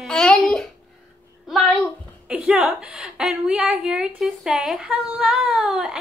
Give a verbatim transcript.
And mine. Yeah, and we are here to say hello.